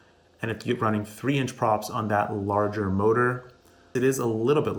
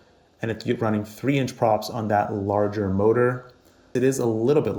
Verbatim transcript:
and it's running three inch props on that larger motor. It is a little bit